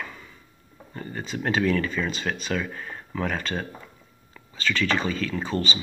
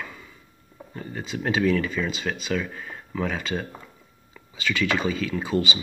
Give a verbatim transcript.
It's meant to be an interference fit, so I might have to strategically heat and cool some